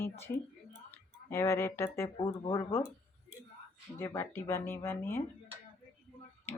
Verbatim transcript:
নিচ্ছি। এবার এটাতে পুর ভরবো, যে বাটি বানিয়ে বানিয়ে